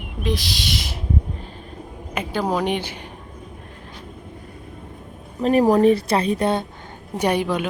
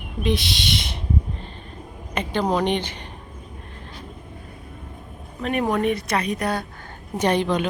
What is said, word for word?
বেশ একটা মনের মানে মনের চাহিদা যাই বলো